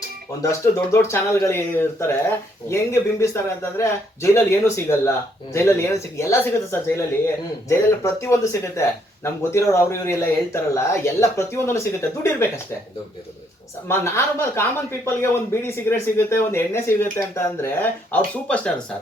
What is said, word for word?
ಒಂದಷ್ಟು ದೊಡ್ಡ ದೊಡ್ಡ ಚಾನಲ್ಗಳು ಇರ್ತಾರೆ, ಹೆಂಗೆ ಬಿಂಬಿಸ್ತಾರೆ ಅಂತಂದ್ರೆ ಜೈಲಲ್ಲಿ ಏನು ಸಿಗಲ್ಲ, ಜೈಲಲ್ಲಿ ಏನು ಸಿಗ ಎಲ್ಲ ಸಿಗುತ್ತೆ ಸರ್. ಜೈಲಲ್ಲಿ ಜೈಲಲ್ಲಿ ಪ್ರತಿಯೊಂದು ಸಿಗುತ್ತೆ. ನಮ್ಗೆ ಗೊತ್ತಿರೋರು ಅವ್ರು ಇವ್ರು ಎಲ್ಲ ಹೇಳ್ತಾರಲ್ಲ, ಎಲ್ಲ ಪ್ರತಿಯೊಂದನ್ನು ಸಿಗುತ್ತೆ, ದುಡ್ಡು ಇರ್ಬೇಕಷ್ಟೇ. ನಾರ್ಮಲ್ ಕಾಮನ್ ಪೀಪಲ್ಗೆ ಒಂದು ಬೀಡಿ ಸಿಗರೇಟ್ ಸಿಗುತ್ತೆ, ಒಂದು ಎಣ್ಣೆ ಸಿಗುತ್ತೆ ಅಂತ ಅಂದ್ರೆ ಅವ್ರು ಸೂಪರ್ ಸ್ಟಾರ್ ಸರ್.